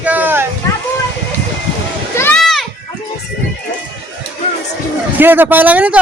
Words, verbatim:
কে তো পায়ে লাগেনি তো?